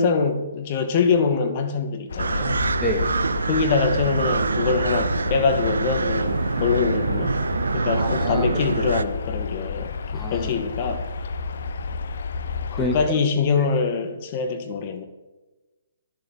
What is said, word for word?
항상 저 즐겨 먹는 반찬들이 있잖아요. 네. 거기다가 저는 그냥 그걸 하나 빼가지고 넣어서 그냥 먹는 거거든요. 그러니까 꼭 단백질이 들어가는 그런 게 벌칙이니까 그까지 신경을 써야 될지 모르겠네요.